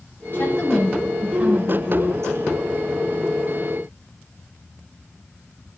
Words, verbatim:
Certamente, e fammi capire.